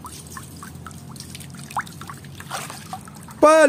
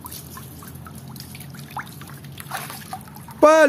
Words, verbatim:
Pas